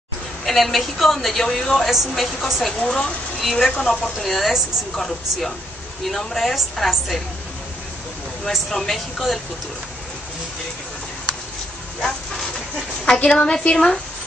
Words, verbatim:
En el México donde yo vivo es un México seguro, libre, con oportunidades y sin corrupción. Mi nombre es Araceli. Nuestro México del futuro. ¿Ya? ¿Aquí nomás me firma?